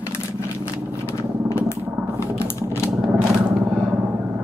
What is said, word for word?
(no speech)